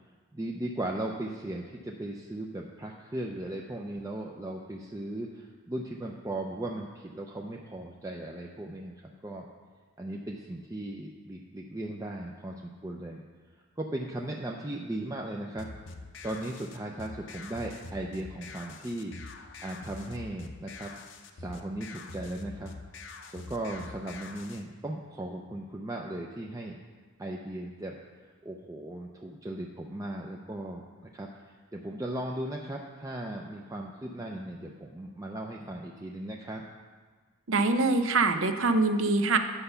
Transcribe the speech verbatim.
ดีดีกว่าเราไปเสี่ยงที่จะไปซื้อแบบพระเครื่องหรืออะไรพวกนี้แล้วเราไปซื้อรุ่นที่มันปลอมหรือว่ามันผิดแล้วเขาไม่พอใจอะไรพวกนี้อะครับก็อันนี้เป็นสิ่งที่หลีกหลีกเลี่ยงได้พอสมควรเลยก็เป็นคำแนะนำที่ดีมากเลยนะครับตอนนี้สุดท้ายท้ายสุดผมได้ไอเดียของขวัญที่อาจทำให้นะครับสาวคนนี้ถูกใจแล้วนะครับแล้วก็สำหรับวันนี้เนี่ยต้องขอขอบคุณคุณมากเลยที่ให้ไอเดียแบบ โอ้โฮถูกจริตผมมากแล้วก็นะครับเดี๋ยวผมจะลองดูนะครับถ้ามีความคืบหน้ายังไงเดี๋ยวผมมาเล่าให้ฟังอีกทีหนึ่งนะครับได้เลยค่ะด้วยความยินดีค่ะ